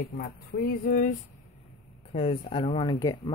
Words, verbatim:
Take my tweezers because I don't want to get my